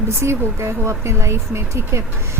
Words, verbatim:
Busy हो गए हो अपने लाइफ में, ठीक है।